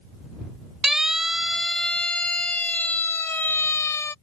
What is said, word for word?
(no speech)